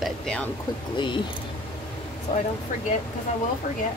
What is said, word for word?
that down quickly so I don't forget, because I will forget.